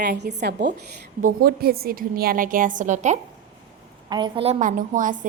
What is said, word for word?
আহি চাব বহুত বেছি ধুনীয়া লাগে আচলতে আৰু এফালে মানুহো আছে